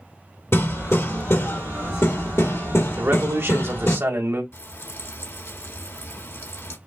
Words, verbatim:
The revolutions of the sun and moon.